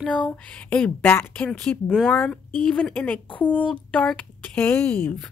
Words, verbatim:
know? A bat can keep warm even in a cool, dark cave.